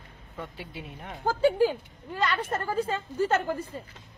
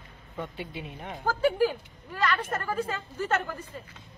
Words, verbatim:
প্রত্যেক দিনই না, প্রত্যেক দিন। আঠাশ তারিখও দিছে, দুই তারিখও দিছে।